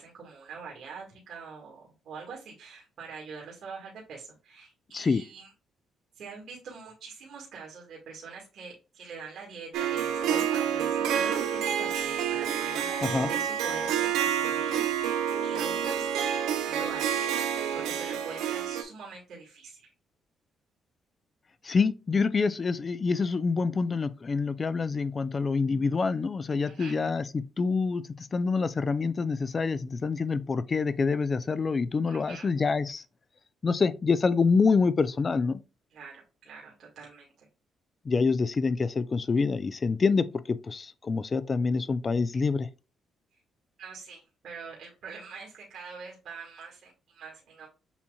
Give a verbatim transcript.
hacen como una bariátrica o, o algo así para ayudarlos a bajar de peso. Sí, Y se han visto muchísimos casos de personas que, que le dan la dieta, le dicen los padres, le dicen todo lo que tiene que hacer para poder bajar de ajá, peso y poder hacer más en su vida. Y aún así no lo hacen porque se lo encuentran sumamente difícil. sí, yo creo que ya es es y ese es un buen punto en lo en lo que hablas de en cuanto a lo individual, ¿no? O sea, ya te Ujú, ya si tú se te están dando las herramientas necesarias y te están diciendo el porqué de que debes de hacerlo y tú no lo ujú. haces, ya es, no sé, ya es algo muy, muy personal, ¿no? Claro, claro, totalmente. Ya ellos deciden qué hacer con su vida y se entiende porque, pues, como sea, también es un país libre. No, sí, pero el problema es que cada vez va más en y más en aumento.